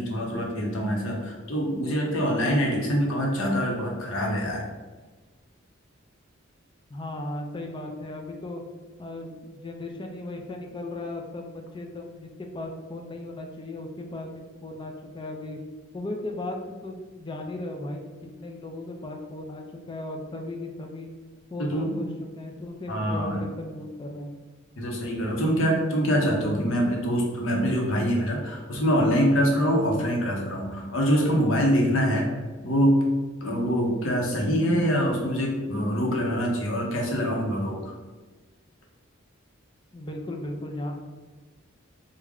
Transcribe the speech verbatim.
थोड़ा-थोड़ा खेलता हूँ ऐसा, तो मुझे लगता है ऑनलाइन एडिक्शन भी बहुत ज़्यादा और बहुत खराब है यार। हाँ हाँ, सही बात है। अभी तो जनरेशन ही वैसा निकल रहा है। सब बच्चे, सब जिसके पास फोन नहीं होना चाहिए उसके पास भी फोन आ चुका है अभी। कोविड के बाद से तो जान ही रहे हो भाई कि कितने लोगों के पास फोन आ चुका है, और सभी के सभी तो फोन में तुम घुस चुके हैं, तो उसे भी थोड़ा हाँ, प्रेशर फील कर रहे हैं। ये तो सही कह रहे हो। तुम क्या तुम क्या चाहते हो कि मैं अपने दोस्त मैं अपने जो भाई है मेरा, उसमें ऑनलाइन क्लास कराऊँ, ऑफलाइन क्लास कराऊँ? और जो उसका मोबाइल देखना है, वो वो क्या सही है या उसमें मुझे रोक लगाना चाहिए, और कैसे लगाऊंगा रोक? बिल्कुल बिल्कुल जान।